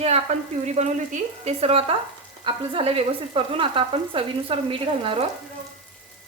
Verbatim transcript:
जे आपण प्युरी बनवली होती ते सर्व आता आपलं झालं व्यवस्थित परतून. आता आपण चवीनुसार मीठ घालणार आहोत.